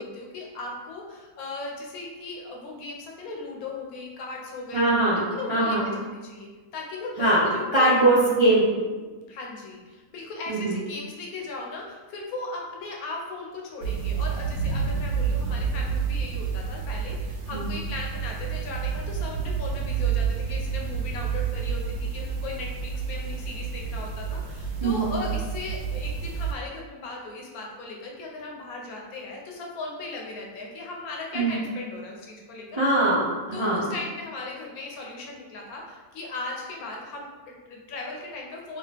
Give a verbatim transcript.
होती हूँ कि आपको अ, जैसे कि वो गेम्स आते हैं ना, लूडो हो गई, कार्ड्स हो गए, हाँ, हाँ। आपको ना वो हाँ, हाँ। लेके जाने चाहिए ताकि ना वो हाँ, जो गेम है कार्डबोर्ड्स गेम। हाँ जी, बिल्कुल हुँ, ऐसे-ऐसे हुँ। गेम्स लेके जाओ ना, फिर वो अपने आप फ़ोन को छोड़ेंगे। और अ, जैसे अगर मैं बोलूँ, हमारी फैमिली में भी यही होता था पहले, हम हुँ, कोई हुँ। प्लान बनाते थे जाने का तो सब अपने फ़ोन में बिज़ी हो जाते थे, किसी ने मूवी डाउनलोड करी होती थी, कि कोई नेटफ्लिक्स पे अपनी सीरीज़ देख रहा होता था। हुँ, तो हुँ, अ, हुँ। इससे एक दिन हमारे घर में बात हुई इस बात को लेकर कि अगर हम बाहर जाते हैं, तो सब फ़ोन पे ही लगे रहते हैं कि हमारा क्या हुँ, टाइम हुँ। स्पेंड हो रहा है उस चीज़ को लेकर। हाँ, तो हाँ। उस टाइम पे हमारे घर में ये सॉल्यूशन निकला था कि आज के बाद हम ट्रैवल के टाइम पे फ़ोन